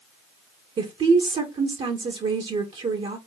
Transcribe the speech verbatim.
If these circumstances raise your curiosity,